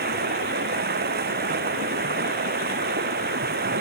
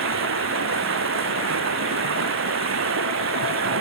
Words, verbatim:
(no speech)